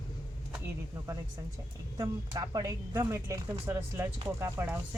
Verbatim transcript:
એ રીતનું કલેક્શન છે. એકદમ કાપડ એકદમ એટલે એકદમ સરસ લચકો કાપડ આવશે.